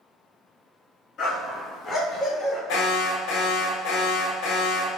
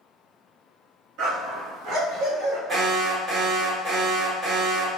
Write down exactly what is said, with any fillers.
(no speech)